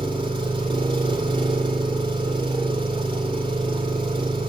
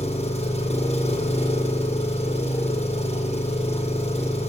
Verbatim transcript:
(no speech)